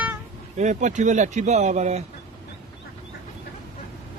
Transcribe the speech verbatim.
ए पट्टी वाला ठीक है बारे